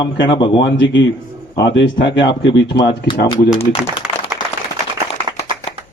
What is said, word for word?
हम कहना भगवान जी की आदेश था कि आपके बीच में आज की शाम गुजरनी थी।